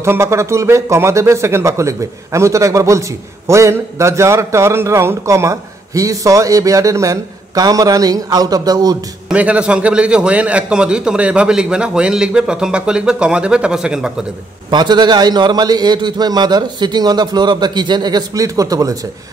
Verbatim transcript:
প্রথম বাক্যটা তুলবে, কমা দেবে, সেকেন্ড বাক্য লিখবে। আমি উত্তরটা একবার বলছি। When the jar turn round, comma he saw A bearded man come running out of the wood. আমি এখানে সংক্ষেপে লিখেছি হোয়েন এক কমা দুই। তোমরা এভাবে লিখবে না, হোয়েন লিখবে, প্রথম বাক্য লিখবে, কমা দেবে, তারপর সেকেন্ড বাক্য দেবে। পাঁচের জায়গায় I normally at with my mother sitting on the floor of the kitchen, একে স্প্লিট করতে বলেছে।